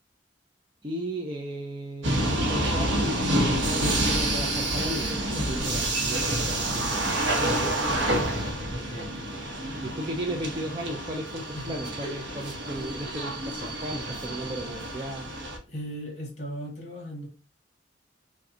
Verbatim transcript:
y eh, y tú que tienes veintidós años, ¿cuáles son tus planes? ¿Cuáles cuál es tu dirección que estás trabajando? ¿Estás terminando la universidad? Eh, estaba trabajando.